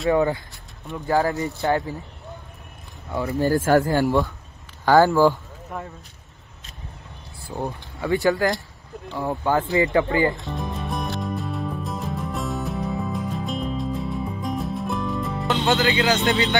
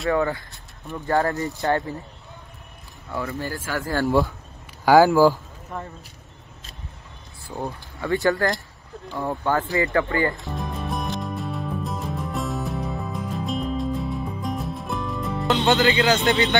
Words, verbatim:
और हम लोग जा रहे हैं अभी चाय पीने और मेरे साथ है अनुभव। हाय अनुभव। हाय भाई। सो अभी चलते हैं और पास में एक टपरी है। सोनभद्र के रास्ते भी इतना